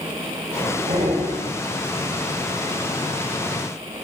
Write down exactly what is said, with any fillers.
(no speech)